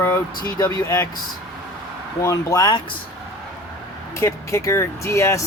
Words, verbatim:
T W X one blacks, Kick, Kicker D S